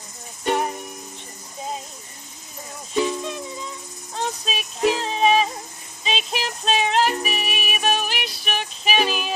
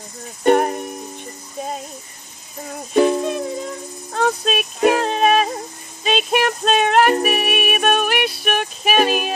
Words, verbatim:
Oh, sweet Canada, they can't play rugby, but we sure can.